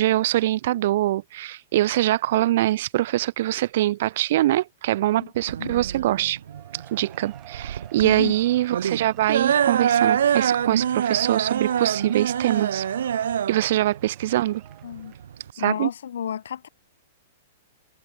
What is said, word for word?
é o seu orientador, e você já cola nesse professor que você tem empatia, né? Que é bom uma pessoa que você goste. Dica. E aí você já vai conversando com esse, com esse professor sobre possíveis temas. E você já vai pesquisando, sabe? Nossa, vou acatar.